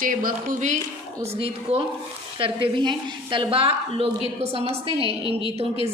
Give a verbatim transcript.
से बखूबी उस गीत को करते भी हैं। तलबा लोकगीत को समझते हैं। इन गीतों के